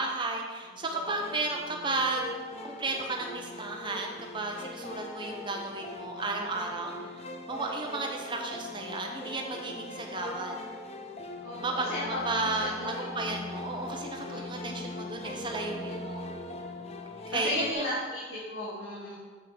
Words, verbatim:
bahay. So kapag meron kapag kumpleto ka ng listahan, kapag sinusulat mo yung gagawin mo araw-araw, mawa yung mga distractions na yan, hindi yan magiging sagawad. Mapag mapag-nagumpayan mo, oo, kasi nakatuon yung attention mo dun eh, sa layunin mo. Kasi yun yung nasa isip mo. Mm.